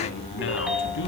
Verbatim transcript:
now to do